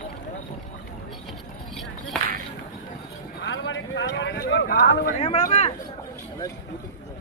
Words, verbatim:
కాలు